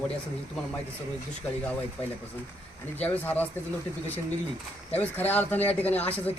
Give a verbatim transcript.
वडी असं तुम्हाला माहिती सर्व दुष्काळी गाव आहेत पहिल्यापासून आणि ज्यावेळेस हा रस्त्याचं नोटिफिकेशन निघली त्यावेळेस खऱ्या अर्थाने या ठिकाणी आशाचं